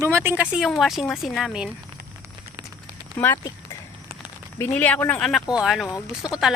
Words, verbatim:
Dumating kasi yung washing machine namin. Matic. Binili ako ng anak ko, ano, gusto ko talaga